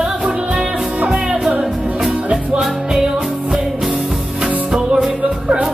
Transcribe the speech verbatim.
Love would last forever, that's what they all say. Story of a crowd.